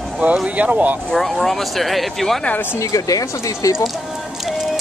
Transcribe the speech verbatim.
Well, we gotta walk. We're, we're almost there. Hey, if you want, Addison, you go dance with these people.